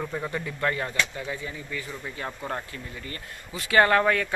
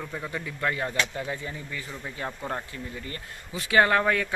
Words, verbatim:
रुपये का तो डिब्बा ही आ जाता है गाइस, यानी बीस रुपये की आपको राखी मिल रही है। उसके अलावा ये